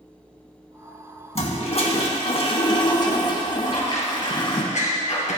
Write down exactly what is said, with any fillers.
(no speech)